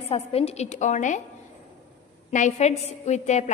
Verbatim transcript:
suspend it on a knife edge with a